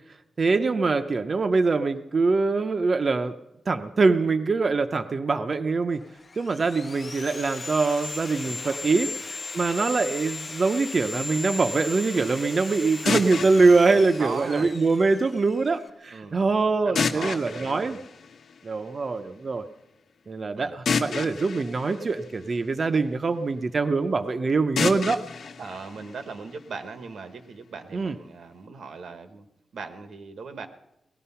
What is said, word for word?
Thế nhưng mà, kiểu, nếu mà bây giờ mình cứ, gọi là, thẳng thừng, mình cứ, gọi là, thẳng thừng bảo vệ người yêu mình, trước mặt gia đình mình thì lại làm cho gia đình mình phật ý, mà nó lại giống như, kiểu là, mình đang bảo vệ, giống như kiểu là, mình đang bị con người ta lừa hay là, kiểu, Khó gọi là, bị ha. bùa mê thuốc lú đó. Ừm, Đó, rất là thế khó nên là nha. nói đúng rồi, đúng rồi. Nên là đã bạn có thể giúp mình nói chuyện kiểu gì với gia đình được không? Mình thì theo hướng bảo vệ người yêu mình hơn đó. Ờ, mình rất là muốn giúp bạn á, nhưng mà trước khi giúp bạn thì Ừm. mình, à, muốn hỏi là bạn thì đối với bạn